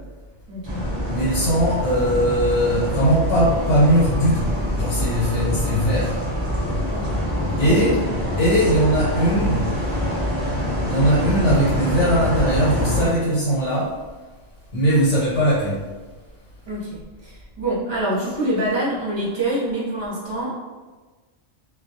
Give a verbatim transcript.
Okay. Mais ils sont euh, vraiment pas, pas mûrs du tout. Genre c'est vert. Et et il y en a une, il y en a une avec des verres à l'intérieur. Vous savez qu'elles sont là, mais vous ne savez pas laquelle. Ok. Bon, alors du coup les bananes, on les cueille, mais pour l'instant,